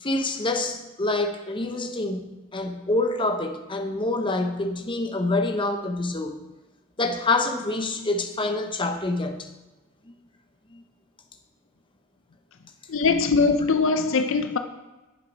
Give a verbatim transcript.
feels less like revisiting an old topic and more like continuing a very long episode that hasn't reached its final chapter yet. Let's move to our second part.